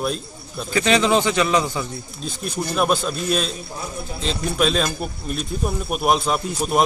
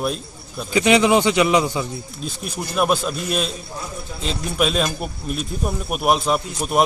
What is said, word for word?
कितने दिनों से चल रहा था सर जी? जिसकी सूचना बस अभी ये एक दिन पहले हमको मिली थी, तो हमने कोतवाल साहब कोतवाल